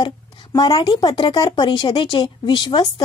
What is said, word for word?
मराठी पत्रकार परिषदेचे विश्वस्त